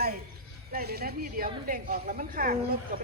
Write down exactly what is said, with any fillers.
ได้ได้เดี๋ยวหน้าที่เดียวมันเด้งออกแล้วมันข้างรถกับ